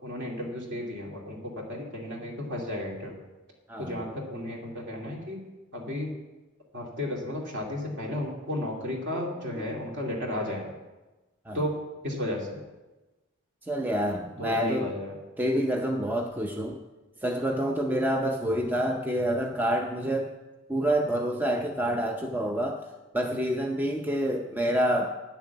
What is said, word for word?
उन्होंने इंटरव्यूज़ दे दिए और उनको पता है कि कहीं ना कहीं तो फंस जाएगा इंटरव्यू। तो हाँ। जहाँ तक उन्हें उनका कहना है कि अभी हफ्ते दस मतलब शादी से पहले उनको नौकरी का जो है उनका लेटर आ जाएगा। हाँ। तो इस वजह से चल यार, तो मैं यही तो वजह है। तेरी कसम बहुत खुश हूँ। सच बताऊं तो मेरा बस वही था कि अगर कार्ड, मुझे पूरा भरोसा है कि कार्ड आ चुका होगा। बस रीजन भी कि मेरा